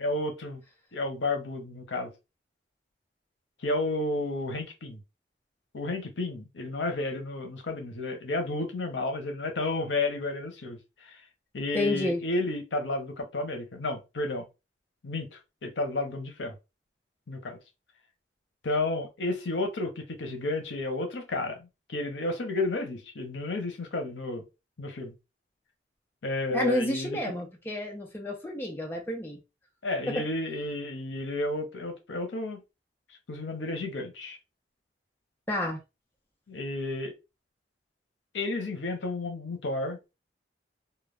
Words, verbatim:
É outro, é o barbudo, no caso, que é o Hank Pym. O Hank Pym, ele não é velho no- nos quadrinhos, ele é, ele é adulto, normal, mas ele não é tão velho igual ele é nos filmes. E Entendi. ele tá do lado do Capitão América. Não, perdão, minto, ele tá do lado do Homem de Ferro, no caso. Então, esse outro que fica gigante é outro cara, que ele, eu, se não me engano, ele não existe, ele não existe nos quadrinhos, no, no filme. É, não É, e existe ele, mesmo, porque no filme é o Formiga, vai por mim. é, e ele, e, e ele é outro, é outro, é outro, inclusive o nome dele é Gigante. Tá. E eles inventam um, um Thor